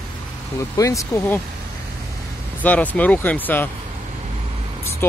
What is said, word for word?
Липинського. Зараз ми рухаємося в сторону